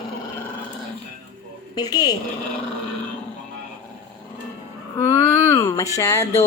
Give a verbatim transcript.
Milky. Mmm, masyado.